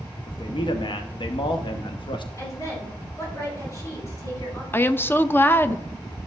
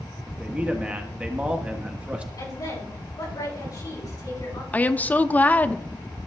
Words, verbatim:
They meet a man, they maul him, and thrust. And then, what right had she to take your uncle? I am so glad